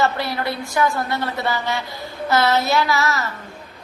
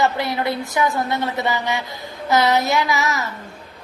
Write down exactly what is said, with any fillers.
அப்புறம் என்னோட இன்ஸ்டா சொந்தங்களுக்கு தாங்க. ஏன்னா